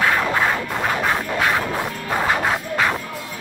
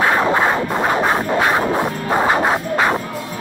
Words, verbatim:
(no speech)